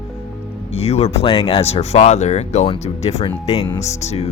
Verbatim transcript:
you were playing as her father, going through different things to